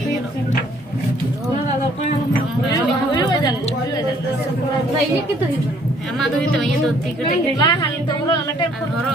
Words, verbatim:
Nah ini gitu. Emang tuh itu banyak tuh tiga tiga lah, hal itu udah